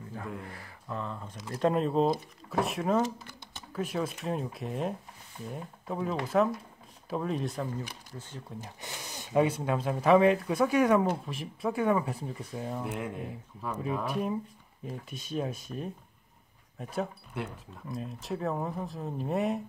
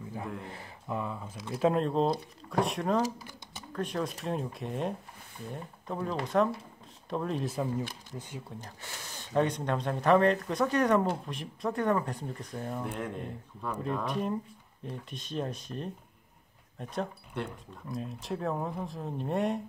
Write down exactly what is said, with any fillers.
네. 아, 감사합니다. 일단은 이거 크래쉬는 크래쉬하고 스프링은 이렇게 예, 더블유 오십삼, 더블유 일삼육을 쓰셨군요. 알겠습니다. 감사합니다. 다음에 그 서킷에서 한번 보시, 서킷에서 한번 뵀으면 좋겠어요. 네, 네. 예, 감사합니다. 우리 팀 예, 디씨알씨 맞죠? 네, 맞습니다. 네, 최병훈 선수님의